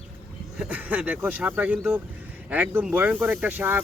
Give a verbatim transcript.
দেখো সাপটা কিন্তু একদম ভয়ঙ্কর একটা সাপ,